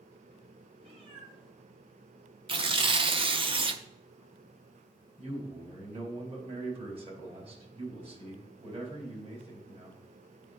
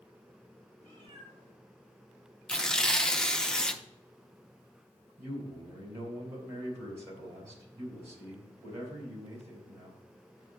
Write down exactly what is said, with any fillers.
You will marry no one but Mary Bruce at last. You will see, whatever you may think now.